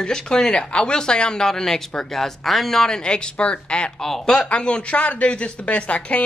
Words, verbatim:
Just clean it out. I will say I'm not an expert, guys. I'm not an expert at all. But I'm going to try to do this the best I can.